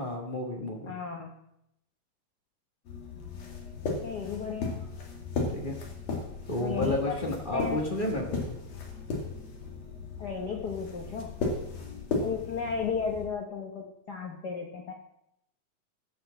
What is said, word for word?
Ah, movie, movie. Ah. ठीक है, तो वाला क्वेश्चन आप पूछोगे मैं नहीं नहीं तुम पूछो, इसमें आइडिया दे दो, तुमको चांस दे देते हैं।